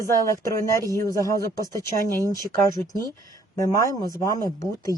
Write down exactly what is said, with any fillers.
За електроенергію, за газопостачання, інші кажуть ні, ми маємо з вами бути